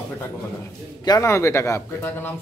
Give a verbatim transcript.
बेटा को लगा। क्या नाम है बेटा का आपका? बेटा का नाम